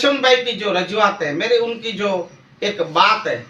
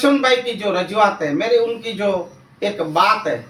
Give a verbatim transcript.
भाई की जो रजूआत है, मेरी उनकी जो एक बात है